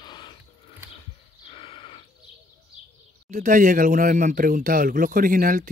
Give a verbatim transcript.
Un detalle que alguna vez me han preguntado, el Glock original